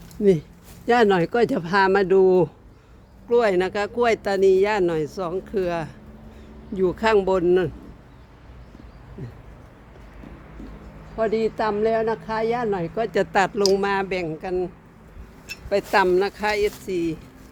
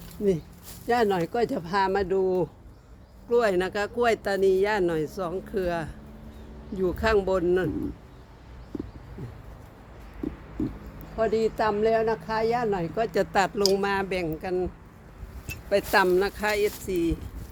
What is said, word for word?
นี่ย่าหน่อยก็จะพามาดูกล้วยนะคะกล้วยตานีย่าหน่อยสองเครืออยู่ข้างบนนั่นพอดีตำแล้วนะคะย่าหน่อยก็จะตัดลงมาแบ่งกันไปตำนะคะเอฟซี